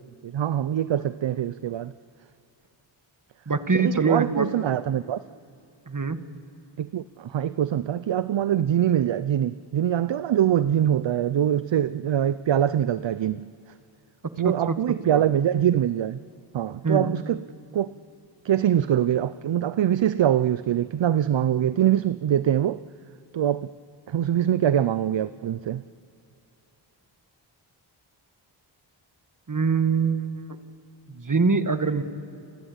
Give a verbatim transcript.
फिर हाँ हम ये कर सकते हैं फिर उसके बाद। बाकी तो एक चलो और एक बार। क्वेश्चन आया था मेरे पास। हम्म। एक वो- हाँ एक क्वेश्चन था कि आपको मान लो एक जीनी मिल जाए, जीनी, जीनी जानते हो ना, जो वो जीन होता है जो उससे अ, एक प्याला से निकलता है जीनी। अच्छा वो अच्छा आपको अच्छा एक अच्छा। प्याला मिल जाए, जीन मिल जाए। हाँ तो आप हम्म। उसके को कैसे यूज करोगे, आप मतलब आपकी विशेष क्या होगी उसके लिए, कितना विश मांगोगे, तीन विश देते हैं वो। तो आप उस विश में क्या क्या मांगोगे आप उनसे। हम्म, जीनी अगर